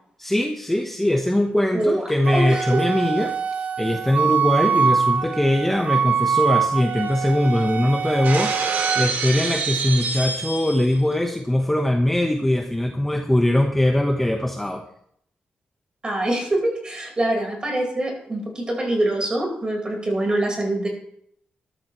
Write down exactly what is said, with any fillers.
Sí, sí, sí, ese es un cuento que me echó mi amiga. Ella está en Uruguay y resulta que ella me confesó así en treinta segundos en una nota de voz la historia en la que su muchacho le dijo eso y cómo fueron al médico y al final cómo descubrieron qué era lo que había pasado. Ay, la verdad me parece un poquito peligroso, eh, porque bueno, la salud de